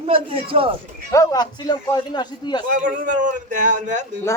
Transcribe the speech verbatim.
আসছিলাম কয়দিন আসি তুই আসছিস